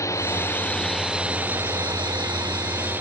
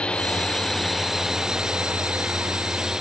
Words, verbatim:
(no speech)